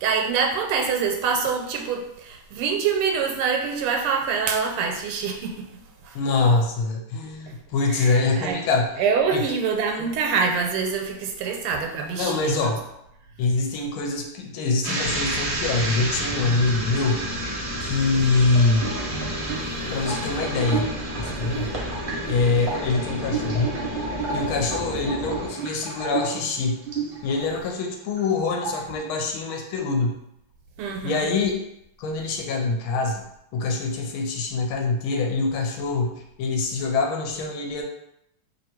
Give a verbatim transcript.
ainda acontece, às vezes, passou, tipo, vinte minutos, na hora que a gente vai falar com ela, ela faz xixi. Nossa, putz, é complicado. É, é horrível, dá muita raiva, às vezes eu fico estressada com a bichinha. Não, mas ó, existem coisas, existem cachorros que são piores. Eu tinha um amigo meu que, pra você ter uma ideia, é, ele tem um cachorro. E o cachorro, ele não conseguia segurar o xixi. E ele era um cachorro tipo o Rony, só que mais baixinho, mais peludo. Uhum. E aí, quando ele chegava em casa, o cachorro tinha feito xixi na casa inteira. E o cachorro, ele se jogava no chão e ele ia